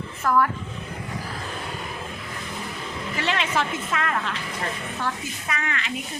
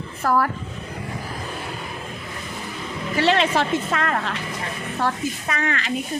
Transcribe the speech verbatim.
ซอสคือเรียกอะไรซอสพิซซ่าเหรอคะซอสพิซซ่าอันนี้คือ